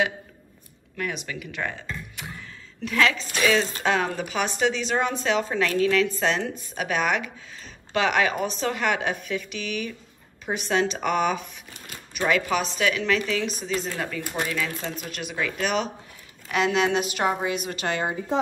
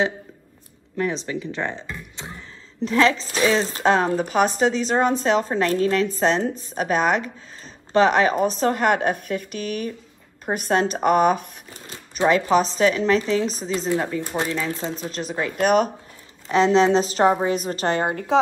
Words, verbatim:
My husband can try it. Next is um, the pasta. These are on sale for ninety-nine cents a bag, but I also had a fifty percent off dry pasta in my thing, so these ended up being forty-nine cents, which is a great deal. And then the strawberries, which I already got.